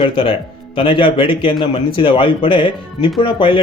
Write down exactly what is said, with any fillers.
ಹೇಳ್ತಾರೆ. ತನೇಜಾ ಬೇಡಿಕೆಯನ್ನ ಮನ್ನಿಸಿದ ವಾಯುಪಡೆ ನಿಪುಣ ಪೈಲಟ್